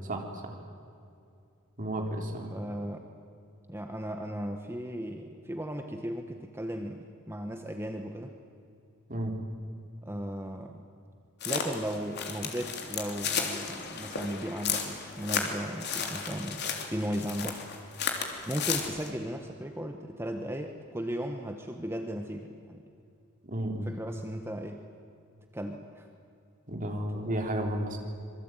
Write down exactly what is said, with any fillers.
صح صح، موافق الصراحة. آه، يعني انا انا في في برامج كتير ممكن تتكلم مع ناس اجانب وكده. مم. آه، لكن لو موجود، لو مثلا البيئة عندك مناسبة، مثلا في نويز عندك، ممكن تسجل لنفسك ريكورد ثلاث دقايق كل يوم، هتشوف بجد نتيجة يعني. مم. الفكرة بس ان انت ايه، تتكلم. ده دي حاجة مهمة.